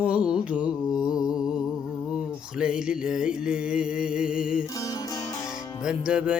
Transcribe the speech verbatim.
olduk Leyli Leyli, ben de ben